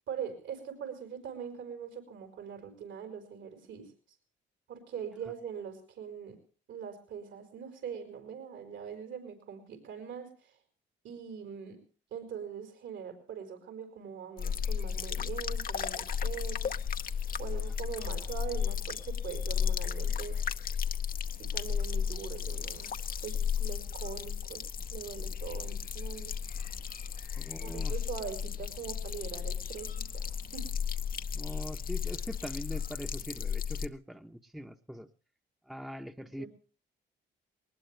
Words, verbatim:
Por, e- es que por eso yo también cambié mucho como con la rutina de los ejercicios, porque hay días en los que n- las pesas, no sé, no me dan, a veces se me complican más y mm, entonces genera, por eso cambio como a unos con más movimiento, menos peso, o algo como más suave, más porque pues hormonalmente sí también es muy duro y uno, pues los cólicos, le duele todo, no, no, algo suavecito como para liberar estrés y ya. Oh, sí, es que también de- para eso sirve, de hecho sirve para muchísimas cosas. Ah, el ejercicio,